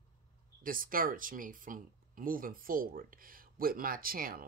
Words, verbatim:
discourage me from moving forward with my channel.